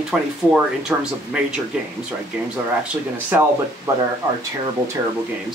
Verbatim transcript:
twenty-four in terms of major games, right? Games that are actually going to sell, but, but are, are terrible, terrible games.